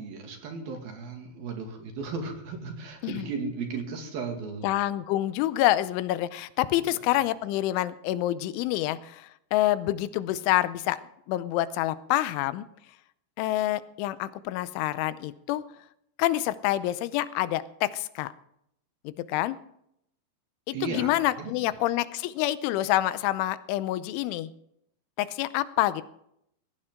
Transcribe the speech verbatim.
Iya, sekantor kan. Waduh itu bikin bikin kesal tuh. Canggung juga sebenarnya. Tapi itu sekarang ya pengiriman emoji ini ya, eee, begitu besar bisa membuat salah paham, eee, yang aku penasaran itu kan disertai biasanya ada teks Kak, gitu kan. Itu Iya, gimana itu ini ya koneksinya itu loh sama sama emoji ini? Teksnya apa git